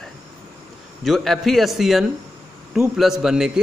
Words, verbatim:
जो F E S C N two plus बनने के